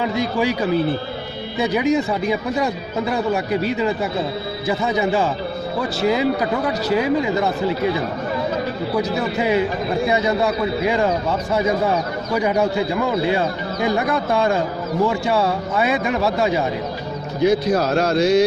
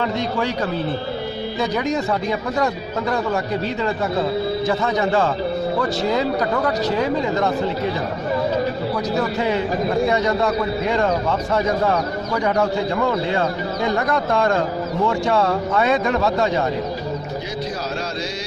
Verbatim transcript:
ਦੀ ਕੋਈ ਕਮੀ ਨਹੀਂ ਤੇ ਜਿਹੜੀਆਂ ਸਾਡੀਆਂ ਪੰਦਰਾਂ ਪੰਦਰਾਂ ਤੋਂ ਲੱਗ ਕੇ ਵੀਹ ਦਿਨ ਤੱਕ ਜਥਾ ਜਾਂਦਾ ਉਹ ਛੇ ਘੱਟੋ ਘੱਟ ਛੇ ਮਹੀਨੇ ਦਾ ਰਸ ਲੈ ਕੇ ਜਾਂਦਾ। ਕੁਝ ਤੇ ਉੱਥੇ ਵਰਤਿਆ ਜਾਂਦਾ, ਕੁਝ ਫਿਰ ਵਾਪਸ ਆ ਜਾਂਦਾ, ਕੁਝ ਸਾਡਾ ਉੱਥੇ ਜਮ੍ਹਾਂ ਹੋਣ ਡਿਆ। ਇਹ ਲਗਾਤਾਰ ਮੋਰਚਾ ਆਏ ਦਿਨ ਵੱਧਦਾ ਜਾ ਰਿਹਾ। ਜੇ ਹਥਿਆਰ ਆ ਰਹੇ